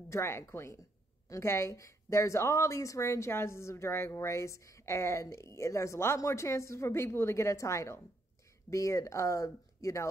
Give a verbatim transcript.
drag queen. Okay, there's all these franchises of Drag Race, and there's a lot more chances for people to get a title, be it, uh, you know,